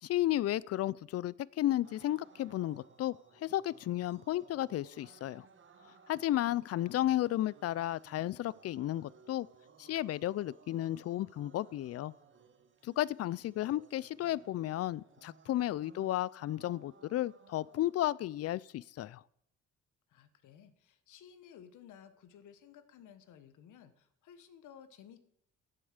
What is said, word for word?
시인이 왜 그런 구조를 택했는지 생각해 보는 것도 해석의 중요한 포인트가 될 수 있어요. 하지만 감정의 흐름을 따라 자연스럽게 읽는 것도 시의 매력을 느끼는 좋은 방법이에요. 두 가지 방식을 함께 시도해 보면 작품의 의도와 감정 모두를 더 풍부하게 이해할 수 있어요. 아, 그래. 시인의 의도나 구조를 생각하면서 읽으면 훨씬 더 재밌